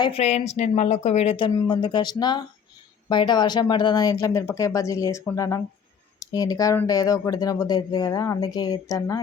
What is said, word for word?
Hi friends, నేను మళ్ళీ ఒక వీడియోతో మీ ముందుకు వచ్చిన. బయట వర్షం పడుతుందని ఇంట్లో మిరపకాయ బజ్జీలు చేసుకుంటాను. ఈ ఎండికారం ఉంటే ఏదో ఒకటి తినబుద్ధి అవుతుంది కదా, అందుకే ఎత్తన్నా.